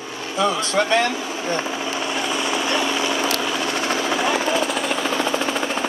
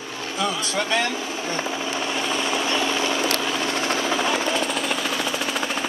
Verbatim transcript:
Ooh, sweatband? Yeah.